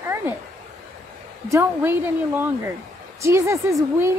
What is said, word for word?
earn it. Don't wait any longer. Jesus is waiting.